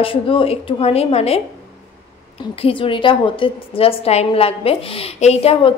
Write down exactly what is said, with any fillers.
শুধু একটুখানি মানে খিচুড়িটা হতে জাস্ট টাইম লাগবে। এইটা